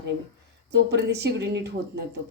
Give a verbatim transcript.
जोपर्यंत शिगडी नीट होत नाही तो